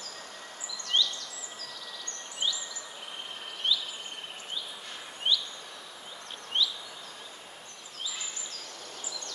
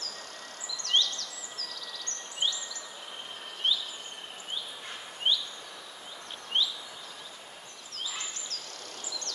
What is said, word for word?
(no speech)